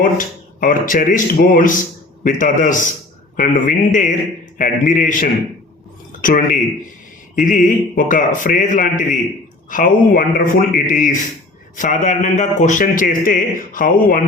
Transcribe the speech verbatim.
our cherished goals with others and win their admiration. చూడండి, ఇది ఒక ఫ్రేజ్ లాంటిది. How wonderful it is. సాధారణంగా క్వశ్చన్ చేస్తే హౌ